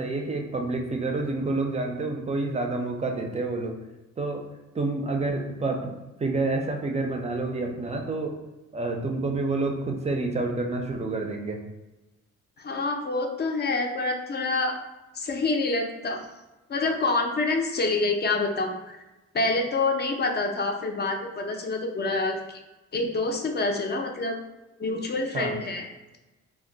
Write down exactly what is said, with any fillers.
ये कि एक पब्लिक फिगर हो, जिनको लोग जानते हैं उनको ही ज़्यादा मौका देते हैं वो लोग। तो तुम अगर पब फिगर ऐसा फिगर बना लोगी अपना, तो अ, तुमको भी वो लोग खुद से रीच आउट करना शुरू कर देंगे। हाँ वो तो है, पर थोड़ा सही नहीं लगता। मतलब कॉन्फिडेंस चली गई, क्या बताऊं। पहले तो नहीं पता था, फिर बाद में पता चला तो बुरा लगा कि एक दोस्त से पता चला, मतलब म्यूचुअल फ्रेंड हाँ। है।